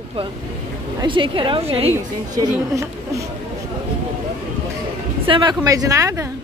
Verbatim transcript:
Achei que era alguém. Você não vai comer de nada?